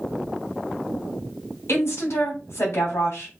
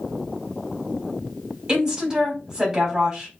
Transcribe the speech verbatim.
Instanter, said Gavroche.